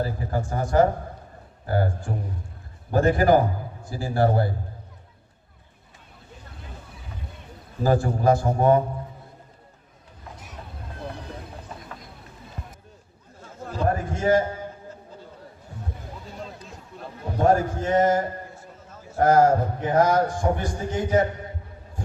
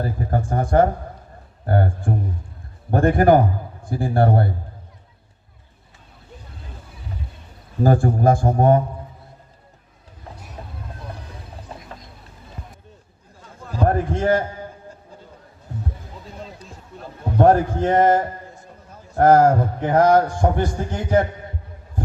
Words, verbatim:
ke kal sangasar chung badekino sini narwai no chung la somo bari khie bari khie keha sophisticated